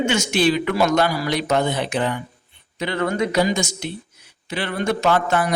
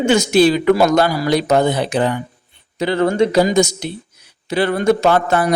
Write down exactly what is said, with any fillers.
திருஷ்டியை விட்டும் அல்லாஹ் நம்மளை பாதுகாக்கிறான். பிறர் வந்து கண் திருஷ்டி, பிறர் வந்து பார்த்தாங்க